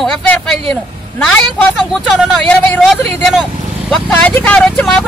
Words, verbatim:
FIR file చేయను, న్యాయం కోసం కూర్చొని ఉన్నాం ఇరవై రోజులు. ఇదేను ఒక్క అధికారి వచ్చి మాకు